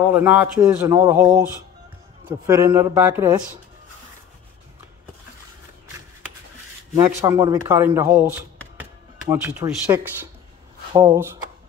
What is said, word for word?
all the notches and all the holes to fit into the back of this. Next, I'm going to be cutting the holes. One, two, three, six holes